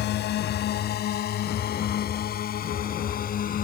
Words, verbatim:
(no speech)